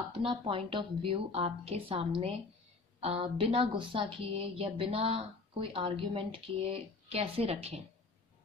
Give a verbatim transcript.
अपना point of view आपके सामने आ, बिना गुस्सा किए या बिना कोई आर्ग्यूमेंट किए कैसे रखें।